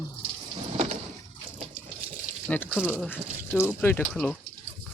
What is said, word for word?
Net খোলো, একটু উপরে এটা খোলো।